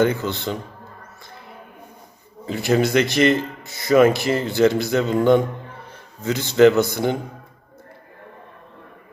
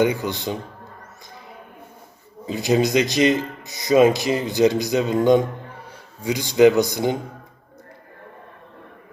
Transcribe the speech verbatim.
Mübarek olsun. Ülkemizdeki şu anki üzerimizde bulunan virüs vebasının